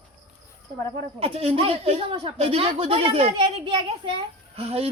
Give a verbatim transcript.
তোমার পরে আচ্ছা এদিকে এই সমস্যা এদিকে কই দেখেছে এদিক দিয়ে গেছে